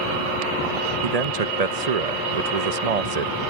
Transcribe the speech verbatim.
He then took Bethsura, which was a small city.